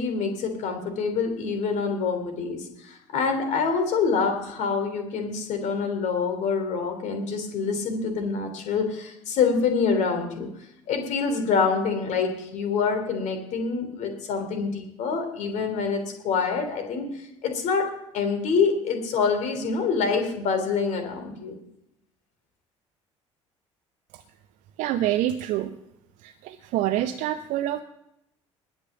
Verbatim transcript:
makes it comfortable even on warmer days. And I also love how you can sit on a log or rock and just listen to the natural symphony around you. It feels grounding, like you are connecting with something deeper, even when it's quiet. I think it's not empty, it's always, you know, life buzzing around you. Yeah, very true. Like forests are full of